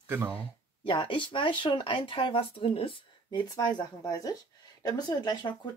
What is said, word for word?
Genau. Ja, ich weiß schon einen Teil, was drin ist. Ne, zwei Sachen weiß ich. Da müssen wir gleich noch kurz